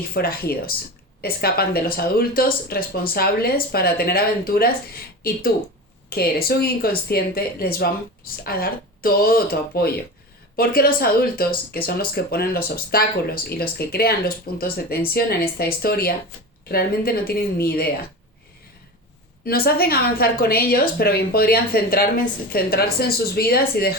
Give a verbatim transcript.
y forajidos. Escapan de los adultos responsables para tener aventuras y tú, que eres un inconsciente, les vamos a dar todo tu apoyo. Porque los adultos, que son los que ponen los obstáculos y los que crean los puntos de tensión en esta historia, realmente no tienen ni idea. Nos hacen avanzar con ellos, pero bien podrían centrarme, centrarse en sus vidas y dejar